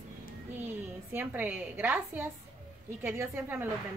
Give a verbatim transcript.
Y siempre gracias y que Dios siempre me los bendiga.